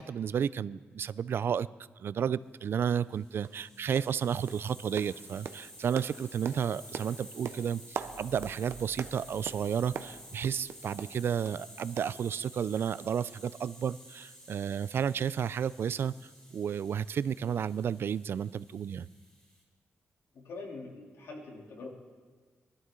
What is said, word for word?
حتى بالنسبة لي كان بيسبب لي عائق لدرجة اللي أنا كنت خايف أصلًا آخُد الخطوة ديّة، ففعلًا فكرة إن أنت زي ما أنت بتقول كده أبدأ بحاجات بسيطة أو صغيّرة، بحيث بعد كده أبدأ آخُد الثقة اللي أنا أجرّب في حاجات أكبر، آآ فعلًا شايفها حاجة كويسة و وهتفيدني كمان على المدى البعيد زي ما أنت بتقول يعني. وكمان في حالة إن التجارب